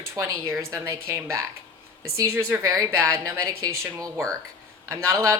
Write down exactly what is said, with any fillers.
twenty years, then they came back. The seizures are very bad. No medication will work. I'm not allowed